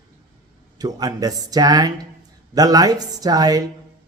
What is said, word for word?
To understand the lifestyle